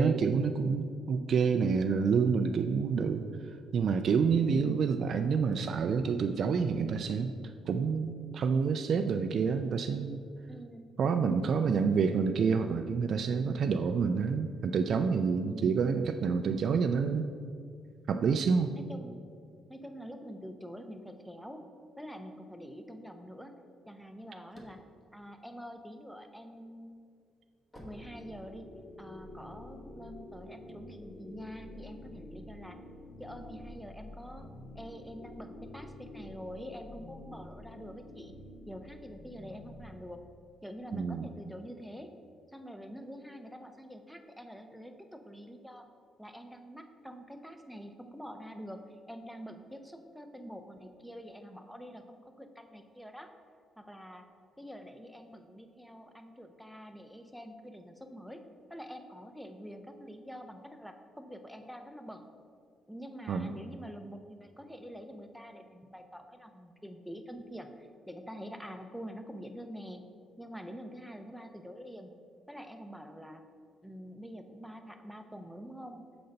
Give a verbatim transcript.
kiểu nó cũng ok nè, rồi lương mình cũng được, nhưng mà kiểu nếu như với lại nếu mà sợ á, kiểu từ chối thì người ta sẽ cũng thân với sếp rồi này kia á, người ta sẽ khó mình khó mà nhận việc rồi này kia, hoặc là kiểu người ta sẽ có thái độ với mình á, mình từ chối thì chỉ có cách nào từ chối cho nó hợp lý xíu không? nói chung nói chung là lúc mình từ chối là mình phải khéo, với lại mình cũng phải để ý tông giọng nữa. Chẳng hạn như bà bảo là à, em ơi tí nữa em mười hai giờ đi, à, có lương tới em xuống nghỉ nghỉ nha, thì em có thể lý do là chị ơi mười hai giờ em có ê, em đang bận cái task bên này rồi ý, em không có bỏ lỡ ra được với chị, giờ khác thì được, cái giờ đấy em không làm được, kiểu như là mình có thể Ừ. từ chối như thế. Xong rồi đến lần thứ hai người ta bảo sang giờ khác thì em lại lấy tiếp tục lý lý do là em đang mắc trong cái task này không có bỏ ra được, em đang bận tiếp xúc với bên bột rồi này kia, bây giờ em mà bỏ đi là không có quyền canh này kia đó. Hoặc là cái giờ đấy em bận đi theo anh trưởng ca để xem quy trình sản xuất mới, tức là em có thể quyền các lý do bằng cách là công việc của em đang rất là bận, nhưng Ờ. mà nếu như mà lần một thì mình có thể đi lấy cho người ta để mình bày tỏ cái lòng thiện chí thân thiện, để người ta thấy là à thằng cu này nó cũng dễ thương nè. Nhưng mà đến lần thứ hai lần thứ ba từ chối liền. Với lại em còn bảo được là ừm, bây giờ cũng ba tháng ba tuần rồi đúng không,